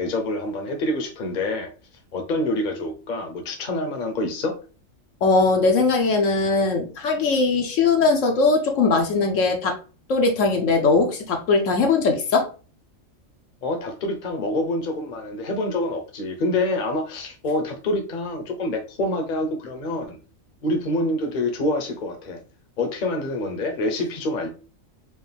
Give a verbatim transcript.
대접을 한번 해드리고 싶은데 어떤 요리가 좋을까? 뭐 추천할 만한 거 있어? 어, 내 생각에는 하기 쉬우면서도 조금 맛있는 게 닭도리탕인데 너 혹시 닭도리탕 해본 적 있어? 어, 닭도리탕 먹어본 적은 많은데 해본 적은 없지. 근데 아마 어, 닭도리탕 조금 매콤하게 하고 그러면 우리 부모님도 되게 좋아하실 것 같아. 어떻게 만드는 건데? 레시피 좀 알,